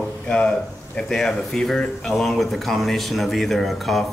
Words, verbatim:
Uh, if they have a fever, along with the combination of either a cough